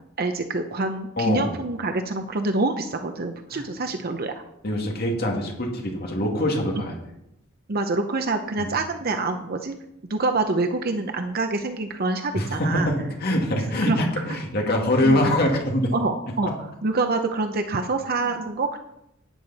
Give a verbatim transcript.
알지? 그 관 기념품 어. 가게처럼 그런 데 너무 비싸거든. 품질도 사실 별로야. 이거 진짜 계획 짜듯이 꿀팁이다. 맞아. 로컬샵을 가야 돼. 맞아. 로컬샵 그냥 음. 작은데 아 뭐지? 누가 봐도 외국인은 안 가게 생긴 그런 샵 있잖아. 그런 약간, 약간 허름한 그런 데. 어, 어. 누가 봐도 그런 데 가서 사는 거